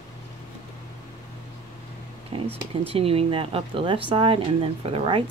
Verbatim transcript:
Okay, so continuing that up the left side, and then for the right